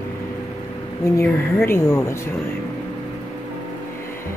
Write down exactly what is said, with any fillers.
when you're hurting all the time.